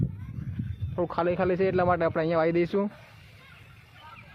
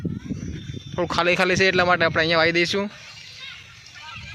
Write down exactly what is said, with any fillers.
થોડું ખાલી ખાલી છે એટલા માટે આપણે અહીંયા વાવી દઈશું.